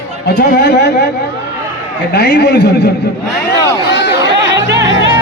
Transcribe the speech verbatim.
अच्छा भाई नहीं बोलू